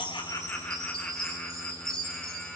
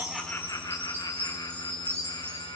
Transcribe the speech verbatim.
(no speech)